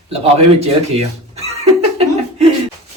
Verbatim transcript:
ਲਿਫਾਫੇ ਵਿੱਚ ਰੱਖੇ ਆ